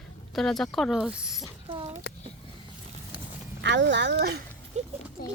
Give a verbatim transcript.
তোরা যা করস আল্লাহ আল্লাহ